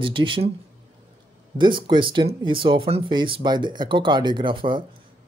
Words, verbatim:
Vegetation. This question is often faced by the echocardiographer